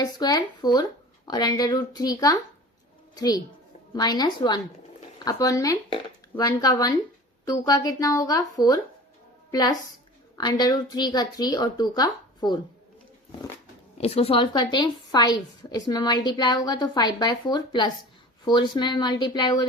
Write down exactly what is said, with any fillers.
Square four और under root three का three minus one upon में वन का वन, टू का कितना होगा four plus under root three का थ्री और टू का फोर। इसको सॉल्व करते हैं। फाइव इसमें मल्टीप्लाई होगा तो five by four plus four इसमें मल्टीप्लाई होगा